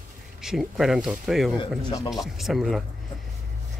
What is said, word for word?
quarantotto e io eh, siamo là. Siamo là.